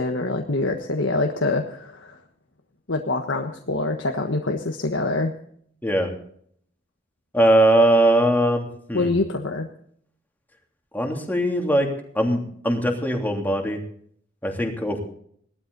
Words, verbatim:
or like New York City, I like to like walk around, explore, check out new places together. Yeah. Um, What do hmm. you prefer? Honestly, like I'm I'm definitely a homebody. I think of